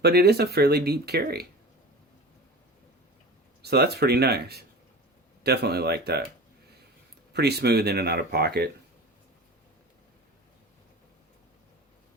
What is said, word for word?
but it is a fairly deep carry. So that's pretty nice. Definitely like that. Pretty smooth in and out of pocket.